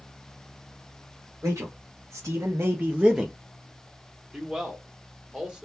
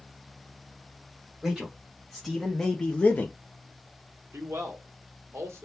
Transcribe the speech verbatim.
Rachel, Stephen may be living. Be well. Also,